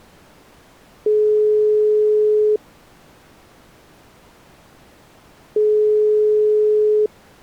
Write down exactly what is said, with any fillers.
(no speech)